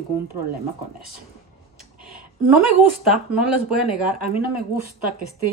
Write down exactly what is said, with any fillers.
ningún problema con eso. No me gusta, no les voy a negar, a mí no me gusta que esté